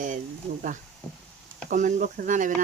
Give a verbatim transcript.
comment বক্সে জানাবেন